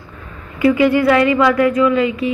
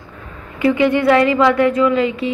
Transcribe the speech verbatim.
क्योंकि जी ज़ाहिरी बात है जो लड़की